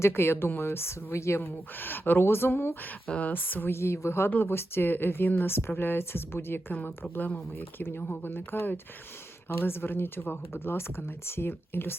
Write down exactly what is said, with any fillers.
Дяки, я думаю, своєму розуму, своїй вигадливості він справляється з будь-якими проблемами, які в нього виникають. Але зверніть увагу, будь ласка, на ці ілюстрації.